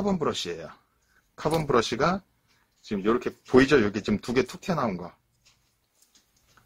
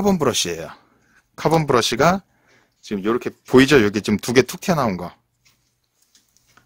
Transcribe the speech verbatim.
카본 브러쉬예요. 카본 브러쉬가 지금 이렇게 보이죠? 여기 지금 두 개 툭 튀어나온 거.